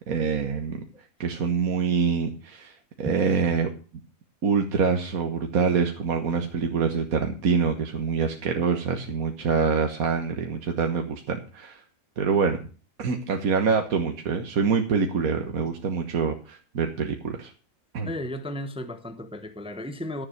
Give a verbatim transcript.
em, que son muy eh, ultras o brutales, como algunas películas de Tarantino, que son muy asquerosas y mucha sangre y mucho tal, me gustan. Pero bueno, al final me adapto mucho, ¿eh? Soy muy peliculero, me gusta mucho ver películas. Oye, yo también soy bastante peliculero y sí me gusta